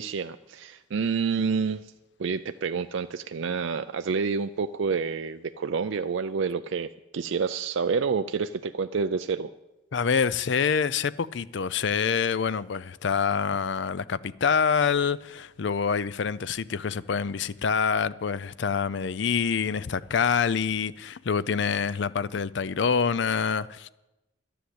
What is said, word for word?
Alicia. Mm, oye, te pregunto antes que nada, ¿has leído un poco de, de Colombia o algo de lo que quisieras saber o quieres que te cuente desde cero? A ver, sé, sé poquito, sé, bueno, pues está la capital, luego hay diferentes sitios que se pueden visitar, pues está Medellín, está Cali, luego tienes la parte del Tayrona,